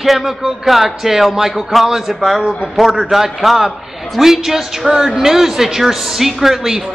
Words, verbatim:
Chemical Cocktail, Michael Collins at Viral Reporter dot com. We just heard news that you're secretly